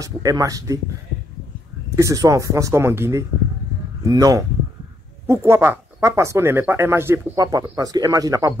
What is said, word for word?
pour M H D, que ce soit en France comme en Guinée? Non. Pourquoi pas? Pas parce qu'on n'aimait pas M H D, pourquoi pas? Parce que M H D n'a pas